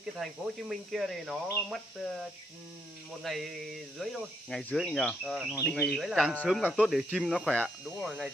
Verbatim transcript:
Cái thành phố Hồ Chí Minh kia thì nó mất uh, một ngày dưới thôi. Ngày dưới nhờ. Ờ, nó đi càng là... sớm càng tốt để chim nó khỏe. Đúng rồi, ngày